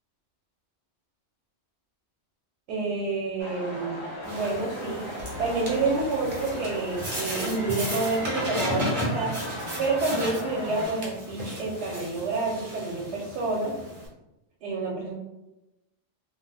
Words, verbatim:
Eh, bueno, sí. También tenemos otro que, que incluye todo eso que te acabo de contar, pero también incluiría pues así el camello gratis, también en persona, en una persona